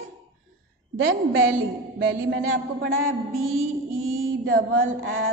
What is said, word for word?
then बेली, बेली मैंने आपको पढ़ा है बी ई डबल एल